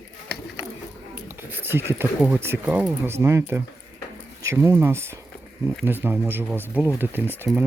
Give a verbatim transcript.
Стільки такого цікавого, знаєте, чому у нас, ну, не знаю, може у вас було в дитинстві,